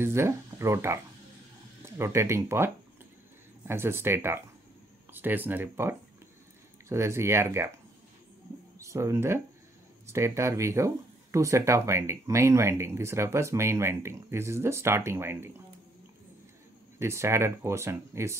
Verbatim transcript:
This is the rotor, rotating part, as a stator, stationary part. So there is a air gap. So in the stator we have two set of winding. Main winding, this refers main winding. This is the starting winding. This shaded portion is